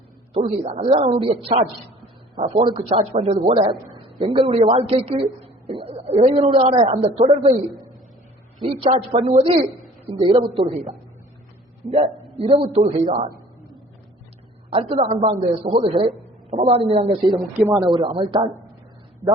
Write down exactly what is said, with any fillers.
தொழுகை தான். அதுதான் அவனுடைய சார்ஜ். போனுக்கு சார்ஜ் பண்றது போல எங்களுடைய வாழ்க்கைக்கு இறைவனுடான அந்த தொடர்பை ரீசார்ஜ் பண்ணுவது இந்த இரவு தொழுகை தான். இந்த இரவு தொழுகை தான். அடுத்தது அன்பார்ந்த சகோதரர்களே, ரமலானில் நாங்கள் செய்த முக்கியமான ஒரு அமல் தான்